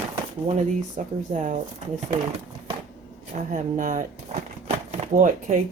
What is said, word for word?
one of these suckers out. Let's see. I have not bought cake